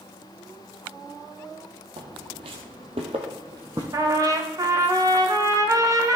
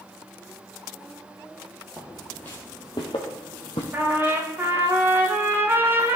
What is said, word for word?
(no speech)